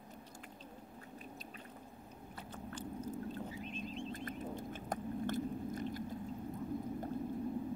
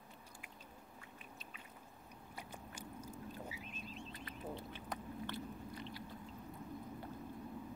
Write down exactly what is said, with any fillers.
(no speech)